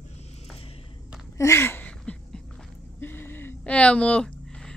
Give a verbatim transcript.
É, amor.